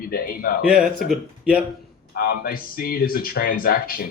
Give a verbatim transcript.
the email. Yeah, that's a good, yep. Um, they see it as a transaction.